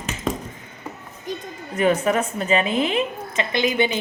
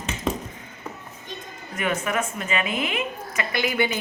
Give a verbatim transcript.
જો સરસ મજાની ચકલી બની.